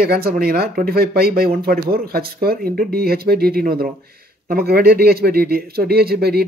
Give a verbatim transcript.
Cancel பண்ணிங்கன்னா twenty five by by one forty four H square into DH by டிடின்னு வந்துடும். நமக்கு வேண்டிய DH by DD. So DH by DD